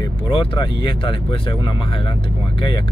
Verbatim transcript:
por otra, y esta después se una más adelante con aquella.